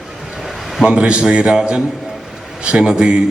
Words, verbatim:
മന്ത്രി ശ്രീ രാജൻ, ശ്രീമതി